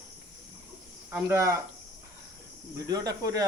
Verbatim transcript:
আমরা ভিডিওটা করে